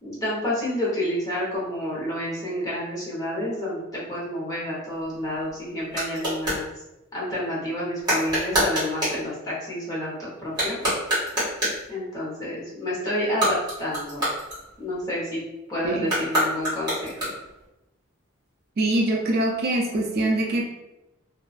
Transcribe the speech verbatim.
Tan fácil de utilizar como lo es en grandes ciudades, donde te puedes mover a todos lados y siempre hay algunas alternativas disponibles, además de los taxis o el auto propio. Entonces, me estoy adaptando. No sé si puedas Sí. decirme algún consejo. Sí, yo creo que es cuestión de que